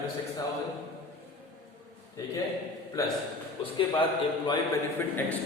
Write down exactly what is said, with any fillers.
six thousand, ठीक है, plus उसके बाद एम्प्लॉय बेनिफिट एक्सपेंस